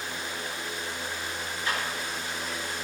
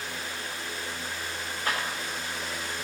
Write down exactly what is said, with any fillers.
(no speech)